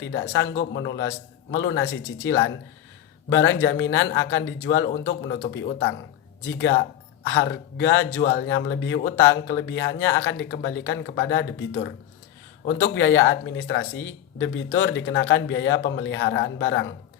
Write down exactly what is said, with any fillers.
tidak sanggup menulas, melunasi cicilan, barang jaminan akan dijual untuk menutupi utang. Jika harga jualnya melebihi utang, kelebihannya akan dikembalikan kepada debitur. Untuk biaya administrasi, debitur dikenakan biaya pemeliharaan barang.